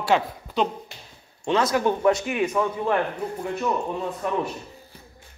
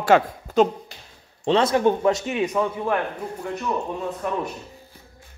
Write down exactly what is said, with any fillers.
Как? Кто? У нас как бы в Башкирии Салават Юлаев, друг Пугачева, он у нас хороший.